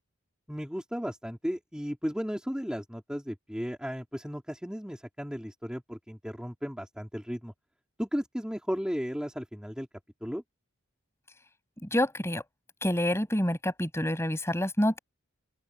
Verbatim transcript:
Me gusta bastante y, pues, bueno, eso de las notas de pie, ah, pues, en ocasiones me sacan de la historia porque interrumpen bastante el ritmo. ¿Tú crees que es mejor leerlas al final del capítulo? Yo creo que leer el primer capítulo y revisar las notas